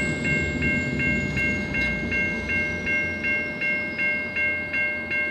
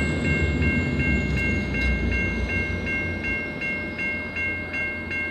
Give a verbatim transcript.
(no speech)